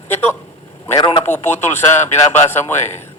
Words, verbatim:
Ito, merong napuputol sa binabasa mo eh.